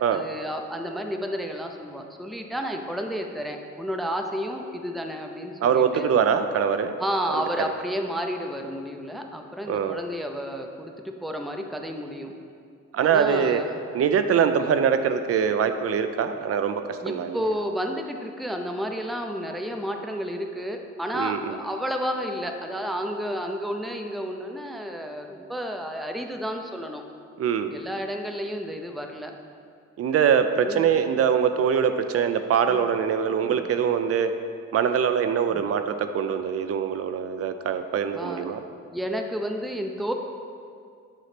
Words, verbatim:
ஆ. அது அந்த மாரி நிபந்தனைகள்லாம் சொல்லுவா. சொல்லிட்டா நான் என் குழந்தைய தரேன். உன்னோட ஆசையும் இதுதானே அப்படின்னு அவரு சொல்லிட்டு, ஒத்துக்கிடுவாரா கணவரு? ஆ அந்த அவர் கருத்து. அப்படியே மாறிடுவாரு முடிவுல. அப்புறம் இந்த ம். குழந்தைய அவ குடுத்துட்டு போற மாரி கதை முடியும். ஆனா ஆனா, அது நிஜத்துல அந்த மாரி நடக்கிறதுக்கு வாய்ப்புகள் இருக்கா? ஆனா ரொம்ப கஷ்டம் தான் இப்போ இல்லையா? வந்துகிட்டு இருக்கு. அந்த மாரியெல்லாம் நெறைய மாற்றங்கள் இருக்கு. ஆனா, ம், ம். அவ்வளவாக இல்ல. அதாவது அங்க அங்க ஒண்ணு, இங்க ஒண்ணுன்னு ரொம்ப அரிதுதான்னு சொல்லணும். ம். எல்லா இடங்கள்லயும் இந்த இது வரல. இந்த பிரச்சனை ம். இந்த உங்க தோழியோட பிரச்சனை, இந்த பாடலோட ம். நினைவுகள் உங்களுக்கு எதுவும் வந்து மனதளவுல என்ன ஒரு மாற்றத்த கொண்டு வந்தது? எதுவும் உங்களோட இத க ஆ பகிர்ந்துக்க முடியுமா? எனக்கு வந்து என் தோ